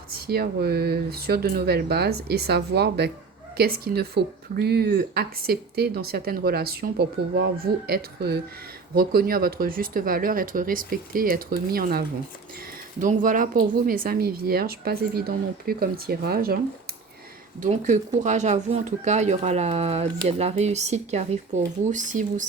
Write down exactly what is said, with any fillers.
Partir euh, sur de nouvelles bases et savoir ben, qu'est-ce qu'il ne faut plus accepter dans certaines relations pour pouvoir vous être euh, reconnu à votre juste valeur, être respecté et être mis en avant. Donc voilà pour vous mes amis vierges, pas évident non plus comme tirage. Hein. Donc euh, courage à vous en tout cas, il y aura la, il y a de la réussite qui arrive pour vous si vous